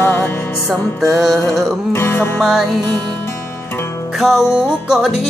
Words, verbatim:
ซ้ำเติมทำไมเขาก็ดี